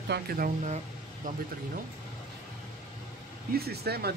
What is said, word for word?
anche da un, da un vetrino. Il sistema